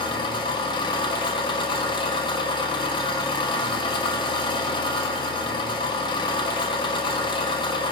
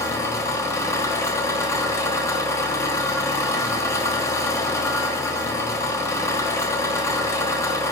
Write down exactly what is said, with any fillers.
(no speech)